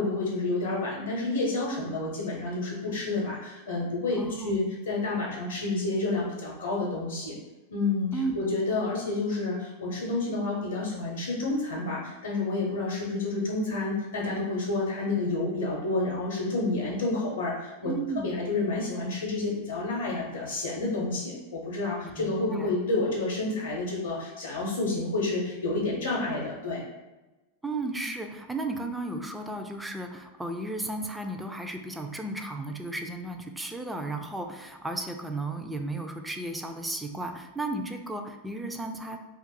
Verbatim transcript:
会不会就是有点儿晚，但是夜宵什么的，我基本上就是不吃的吧，呃，不会哦，去在大晚上吃一些热量比较高的东西。嗯，嗯，我觉得而且就是我吃东西的话，我比较喜欢吃中餐吧，但是我也不知道是不是就是中餐，大家都会说它那个油比较多，然后是重盐、重口味儿。我嗯，特别还就是蛮喜欢吃这些比较辣呀、比较咸的东西。我不知道这个会不明白。会对我这个身材的这个想要塑形会是有一点障碍的，对。嗯，是。哎，那你刚刚有说到就是，呃，一日三餐你都还是比较正常的这个时间段去吃的，然后而且可能也没有说吃夜宵的习惯。那你这个一日三餐